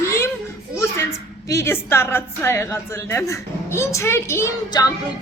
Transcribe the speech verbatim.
Իմ ու սենց պիրի ստարացա եղած ելնեմ։ Ինչ էր իմ ճամպրուկ